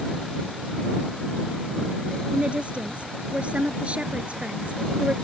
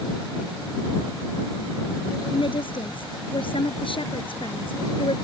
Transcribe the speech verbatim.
In the distance were some of the shepherd's friends who were